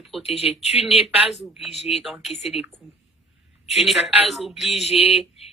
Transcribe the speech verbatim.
protéger. Tu n'es pas obligé d'encaisser des coups. Tu Exactement. n'es pas obligé